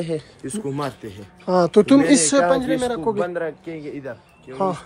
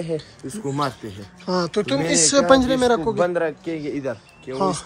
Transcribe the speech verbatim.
इसको मारते हैं। हाँ तो तुम इस पंजरे में रखोगे, बंद रख के इधर। हाँ